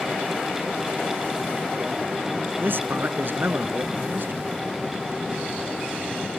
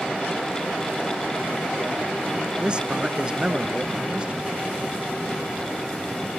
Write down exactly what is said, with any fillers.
This part is memorable.